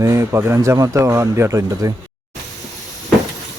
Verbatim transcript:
പതിനഞ്ചാമത്തെ വണ്ടി ആട്ടോ എൻ്റെത്.